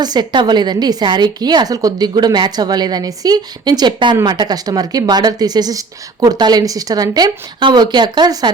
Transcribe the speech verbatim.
Set అవ్వలేదండి ఈ శారీకి, అసలు కొద్దిగా కూడా మ్యాచ్ అవ్వలేదు అనేసి నేను చెప్పాను అనమాట కస్టమర్కి. బార్డర్ తీసేసి కుర్తాలేని సిస్టర్ అంటే ఓకే అక్క